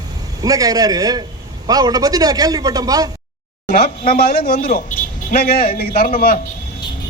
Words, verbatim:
என்ன கேட்குறாரு, பா உன்னை பற்றி நான் கேள்விப்பட்டேன்ப்பா, நம்ம அதுலேருந்து வந்துடும், என்னங்க இன்னைக்கு தரணுமா